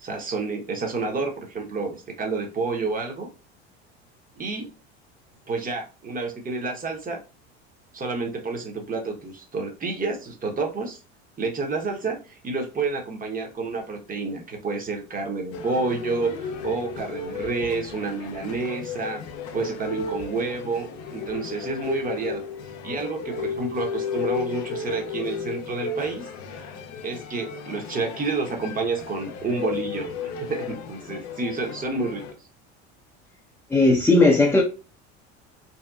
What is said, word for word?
sazone- el sazonador, por ejemplo, este caldo de pollo o algo. Y pues ya, una vez que tienes la salsa, solamente pones en tu plato tus tortillas, tus totopos, le echas la salsa y los pueden acompañar con una proteína, que puede ser carne de pollo o carne de res, una milanesa, puede ser también con huevo, entonces es muy variado. Y algo que por ejemplo acostumbramos mucho a hacer aquí en el centro del país, es que los chilaquiles los acompañas con un bolillo, entonces sí, son, son muy ricos. Eh, sí, me decías que